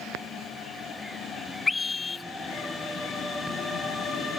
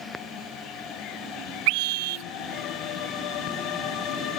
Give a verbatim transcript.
(no speech)